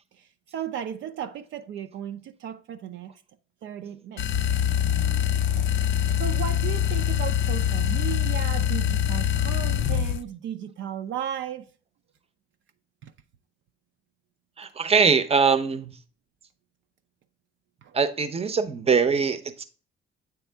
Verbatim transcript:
So that is the topic that we are going to talk for the next thirty minutes. So what do you think about social media, digital content, digital life? Okay, um, uh, it is a very it's